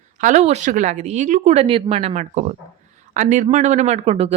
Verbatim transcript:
ಹಲವು ವರ್ಷಗಳಾಗಿದೆ, ಈಗಲೂ ಕೂಡ ನಿರ್ಮಾಣ ಮಾಡ್ಕೋಬೋದು. ಆ ನಿರ್ಮಾಣವನ್ನು ಮಾಡಿಕೊಂಡು